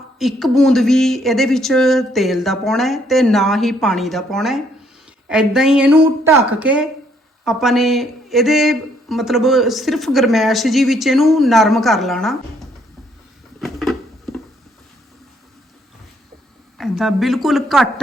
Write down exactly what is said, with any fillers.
ਇੱਕ ਬੂੰਦ ਵੀ ਇਹਦੇ ਵਿੱਚ ਤੇਲ ਦਾ ਪਾਉਣਾ ਹੈ ਤੇ ਨਾ ਹੀ ਪਾਣੀ ਦਾ ਪਾਉਣਾ ਹੈ। ਐਦਾਂ ਹੀ ਇਹਨੂੰ ਢੱਕ ਕੇ ਆਪਾਂ ਨੇ ਇਹਦੇ ਮਤਲਬ ਸਿਰਫ ਗਰਮੈਸ਼ ਜੀ ਵਿੱਚ ਇਹਨੂੰ ਨਰਮ ਕਰ ਲੈਣਾ। ਐਦਾਂ ਬਿਲਕੁਲ ਘੱਟ